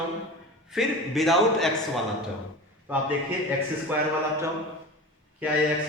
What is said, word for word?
फिर without x वाला term, तो आप देखिए एक्स स्क्वायर वाला टर्म क्या है, एक्स